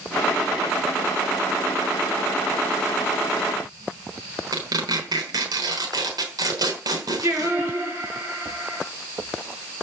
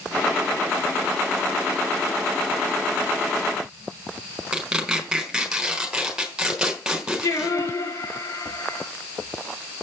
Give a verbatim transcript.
(no speech)